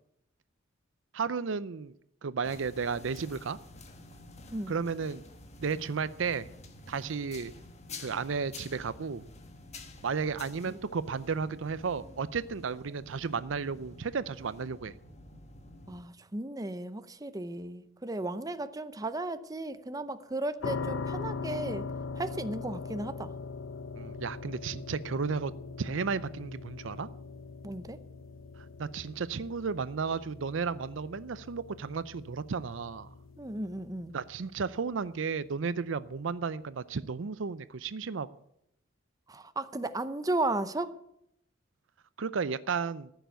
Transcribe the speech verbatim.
하루는 그 만약에 내가 내 집을 가? 음. 그러면은 내 주말 때 다시 그 아내 집에 가고, 만약에 아니면 또 그 반대로 하기도 해서 어쨌든 나 우리는 자주 만나려고, 최대한 자주 만나려고 해. 아, 좋네, 확실히. 그래, 왕래가 좀 잦아야지. 그나마 그럴 때 좀 편하게 할 수 있는 것 같기는 하다. 음, 야, 근데 진짜 결혼해서 제일 많이 바뀌는 게 뭔 줄 알아? 뭔데? 나 진짜 친구들 만나가지고 너네랑 만나고 맨날 술 먹고 장난치고 놀았잖아. 응, 응, 응, 응. 나 진짜 서운한 게 너네들이랑 못 만나니까 나 진짜 너무 서운해. 그거 심심하고. 아, 근데 안 좋아하셔? 그러니까 약간